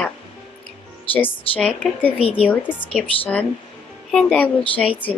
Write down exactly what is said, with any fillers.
Just check the video description and I will try to